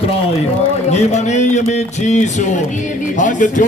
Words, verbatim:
Kreuz. Jevangelien mit Jesu.